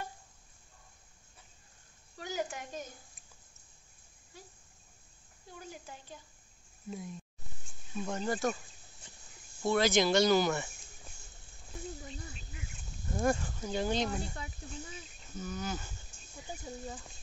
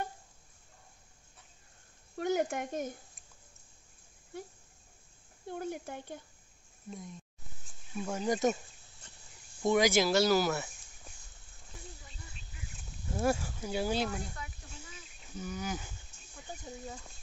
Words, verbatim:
उड़ लेता है क्या? ये उड़ लेता है क्या? नहीं, बना तो पूरा जंगल नुमा है। हाँ, जंगल ही बना। पता चल गया।